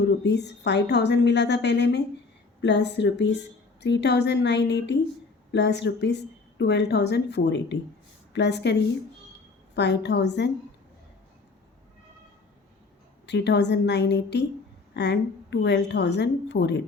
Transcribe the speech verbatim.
Rupees five thousand मिला था पहले में, plus rupees three thousand nine eighty, plus rupees twelve thousand four eighty. Plus करिए, five thousand, three thousand nine eighty and twelve thousand four eighty.